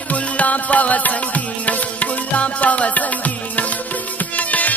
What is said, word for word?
गुलाम पावा संगीन गुलाम पावा संगीन